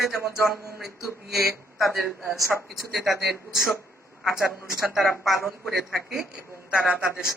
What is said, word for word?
যেমন জন্ম, মৃত্যু, বিয়ে, তাদের সবকিছুতে তাদের উৎসব আচার অনুষ্ঠান তারা পালন করে থাকে এবং তারা তাদের